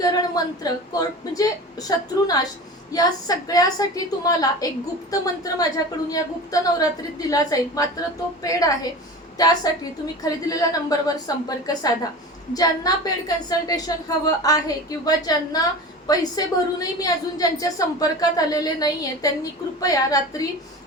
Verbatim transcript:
तरण मंत्र, म्हणजे शत्रुनाश, या सगळ्यासाठी तुम्हाला एक गुप्त मंत्र माझ्याकडून या गुप्त नवरात्रीत दिला जाईल, मात्र तो पेड आहे. त्यासाठी तुम्ही खाली दिलेल्या नंबरवर संपर्क साधा. ज्यांना पेड कन्सल्टेशन हवं आहे किंवा ज्यांना पैसे भरूनही मी अजून ज्यांच्या संपर्कात आलेले नाहीये त्यांनी कृपया रात्री